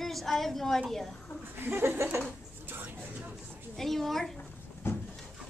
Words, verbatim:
I have no idea. Any more?